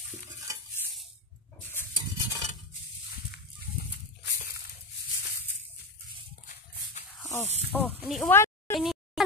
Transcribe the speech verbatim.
Oh, oh, ini one, ini